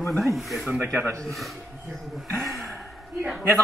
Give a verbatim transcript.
もうないんかい、そんなキャラして。